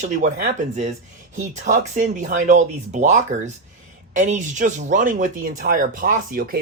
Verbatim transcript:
Actually, what happens is he tucks in behind all these blockers, and he's just running with the entire posse, okay?